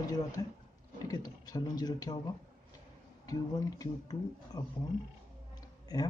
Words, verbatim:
Zero आता है, ठीक है। तो एप्सिलॉन जीरो क्या होगा, Q one Q two upon F